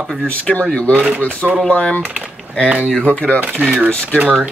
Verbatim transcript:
Top of your skimmer, you load it with soda lime and you hook it up to your skimmer